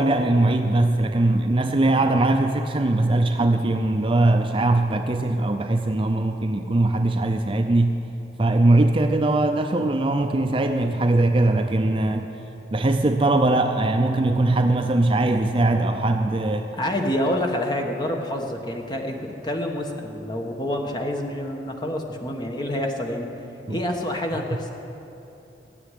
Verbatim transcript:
يعني المعيد بس، لكن الناس اللي هي قاعده معايا في السكشن ما بسالش حد فيهم، اللي هو مش عارف بتكسف او بحس ان هم ممكن يكونوا محدش عايز يساعدني. فالمعيد كده كده هو ده شغله ان هو ممكن يساعدني في حاجه زي كده، لكن آه، بحس الطلبه لا، يعني ممكن يكون حد مثلا مش عايز يساعد او حد. عادي، اقول لك على حاجه، جرب حظك يعني، ك- اتكلم واسال. لو هو مش عايز، مش خلاص مش مهم يعني، ايه اللي هيحصل يعني؟ ايه اسوأ حاجه هتحصل؟